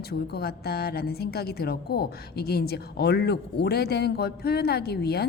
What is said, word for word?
좋을 것 같다라는 생각이 들었고, 이게 이제 얼룩, 오래된 걸 표현하기 위한